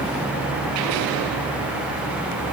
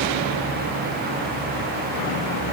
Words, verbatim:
(no speech)